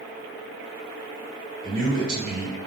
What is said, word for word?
They knew that to be